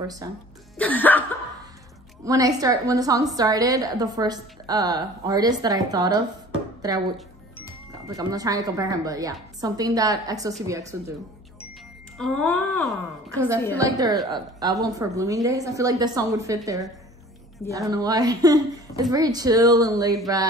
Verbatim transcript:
First time. when I start, when the song started, the first uh, artist that I thought of that I would, like I'm not trying to compare him, but yeah, something that X O C B X would do. Oh, because I, I feel it. like their uh, album for Blooming Days, I feel like this song would fit there. Yeah. I don't know why. It's very chill and laid back.